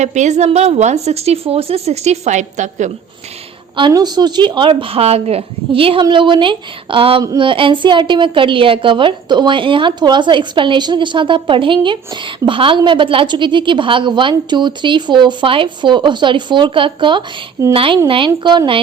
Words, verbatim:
Page number एक सौ चौंसठ से पैंसठ तक। अनुसूची और भाग, ये हम लोगों ने एनसीईआरटी में कर लिया है कवर, तो यहाँ थोड़ा सा एक्सप्लेनेशन के साथ आप पढ़ेंगे। भाग मैं बतला चुकी थी कि भाग one two three four five four sorry four का क, नाइन नाइन का नाइन